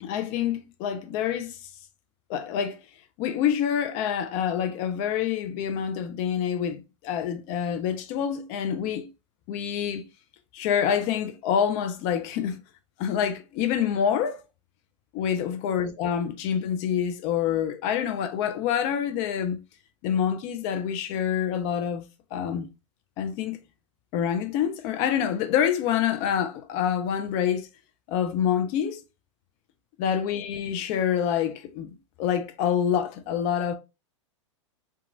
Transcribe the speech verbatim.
I think like there is li- like we, we share uh, uh, like a very big amount of D N A with uh, uh, vegetables, and we we share I think almost like like even more with of course um, chimpanzees, or I don't know what what what are the the monkeys that we share a lot of um, I think orangutans, or I don't know. Th- There is one uh, uh, one race of monkeys that we share like like a lot a lot of